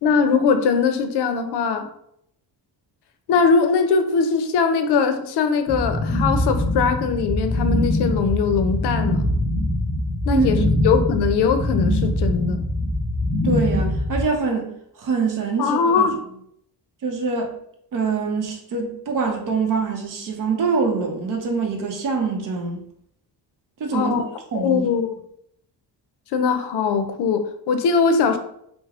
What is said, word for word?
那如果真的是这样的话，那如那就不是像那个像那个《House of Dragon》里面他们那些龙有龙蛋了，那也是有可能，也有可能是真的。对呀，而且很很神奇的啊，就是，嗯，就不管是东方还是西方，都有龙的这么一个象征，就怎么好统一？酷，真的好酷！我记得我小时